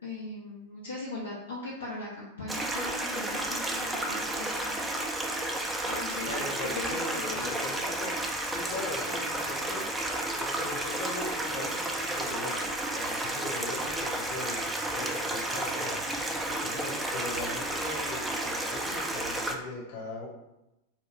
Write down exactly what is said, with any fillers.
Eh, mucha desigualdad, aunque para la campaña electoral sí se hizo mucho Pero, por ejemplo, lo que pasa es que ahora fíjate que Venezuela no es un país pequeño, así como decimos que somos países pequeños, entonces, pero realmente, pues, yo siento que depende de cada uno.